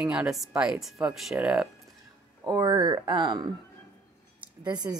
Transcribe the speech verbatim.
out of spite, fuck shit up. Or, um, this is